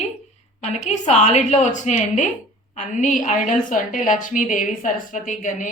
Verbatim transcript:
మనకి సాలిడ్లో వచ్చినాయండి అన్ని ఐడల్స్, అంటే లక్ష్మీదేవి, సరస్వతి, గణేష్